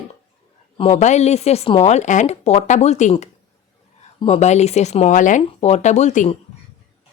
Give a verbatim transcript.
Mobile is a small and portable thing. Mobile is a small and portable thing.